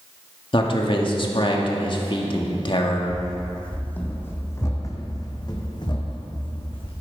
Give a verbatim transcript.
Doctor Vince sprang to his feet in terror.